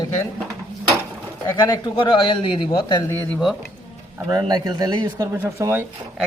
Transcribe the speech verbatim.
দেখেন এখানে একটু করে অয়েল দিয়ে দিব, তেল দিয়ে দিব। আপনারা নারকেল তেলই ইউজ করবেন সবসময়।